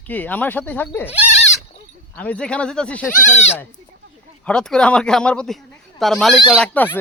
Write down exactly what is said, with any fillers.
কি আমার সাথেই থাকবে? আমি যেখানে যেতেছি সে সেখানে যায়। হঠাৎ করে আমাকে আমার প্রতি তার মালিকরা রাখতেছে।